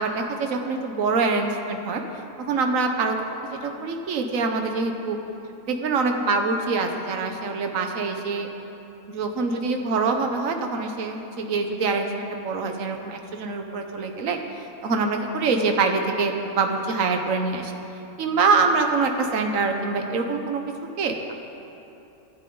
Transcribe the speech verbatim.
আবার দেখা যায় যখন একটু বড় অ্যারেঞ্জমেন্ট হয়, তখন আমরা পারতপক্ষে যেটা করি কি যে আমাদের যেহেতু দেখবেন অনেক বাবুর্চি আছে যারা আসলে বাসায় এসে যখন যদি ঘরোয়াভাবে হয় তখন এসে হচ্ছে গিয়ে যদি অ্যারেঞ্জমেন্ট টা বড় হয় যে এরকম একশো জনের উপরে চলে গেলে তখন আমরা কি করি এই যে বাইরে থেকে বাবুর্চি হায়ার করে নিয়ে আসি। কিংবা আমরা কোন একটা সেন্টার কিংবা এরকম কোন কিছুকে